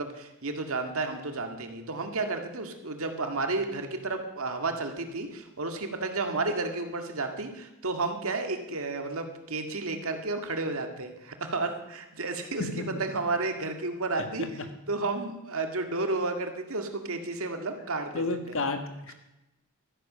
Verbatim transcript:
ये तो जानता है, हम तो जानते नहीं। तो हम क्या करते थे, उस जब हमारे घर की तरफ हवा चलती थी और उसकी पतंग जब हमारे घर के ऊपर से जाती तो हम क्या है एक मतलब कैंची लेकर के और खड़े हो जाते और जैसे ही उसकी पतंग हमारे घर के ऊपर आती तो हम जो डोर हुआ करती थी उसको कैंची से मतलब काट देते काट